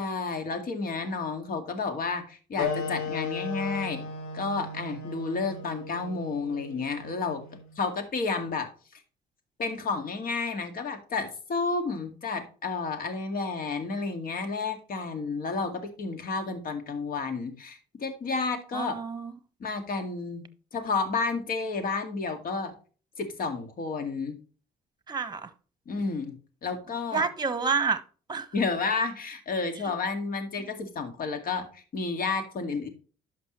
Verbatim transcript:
ใช่แล้วทีเนี้ยน้องเขาก็แบบว่าอยากจะจัดงานง่ายๆก็อ่ะดูเลิกษ์ตอนเก้าโมงอะไรอย่างเงี้ยแล้วเราเขาก็เตรียมแบบเป็นของง่ายๆนะก็แบบจัดส้มจัดเอ่ออะไรแหวนอะไรอย่างเงี้ยแลกกันแล้วเราก็ไปกินข้าวกันตอนกลางวันญาติญาติก็อ๋อมากันเฉพาะบ้านเจ้บ้านเดียวก็สิบสองคนค่ะอืมแล้วก็ ญาติเยอะอ่ะ เดี๋ยวว่าเออชัวร์บ้านมันเจ๊ก็สิบสองคนแล้วก็มีญาติคนอื่น